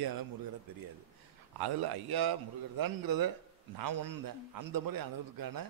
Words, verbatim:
ஐயா முருகரை தெரியாது. அதில் ஐயா முருகர் தான்ங்கிறத நான் உணர்ந்தேன். அந்த மாதிரி அதற்கான